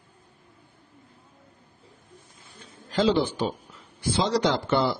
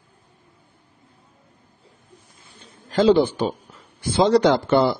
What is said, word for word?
hello दोस्तों, स्वागत है आपका